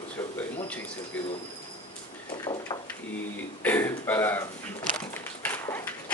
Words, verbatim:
¿cierto? Hay mucha incertidumbre. Y para